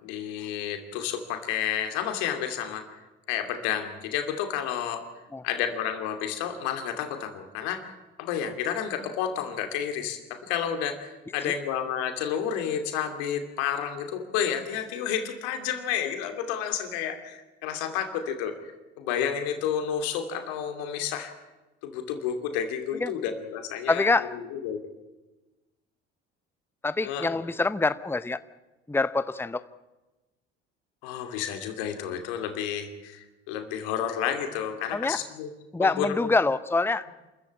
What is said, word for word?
Ditusuk pakai sama sih hampir sama, kayak pedang. Jadi aku tuh kalau Oh. ada orang bawa pistol malah nggak takut aku, karena apa ya, kita kan nggak kepotong, nggak keiris. Tapi kalau udah ada yang bawa celurit, sabit, parang gitu, "Woi hati-hati woi itu tajem weh!" Gitu, aku tuh langsung kayak ngerasa takut itu. Ngebayangin itu nusuk atau memisah tubuh-tubuhku, dagingku Tapi itu kan udah rasanya tapi Kak ngeri juga itu. Tapi yang Heeh. lebih serem garpu nggak sih Kak? Garpu atau sendok? Oh bisa juga itu, itu lebih lebih horor lagi tuh, karena Soalnya kasus nggak membunuh menduga loh, soalnya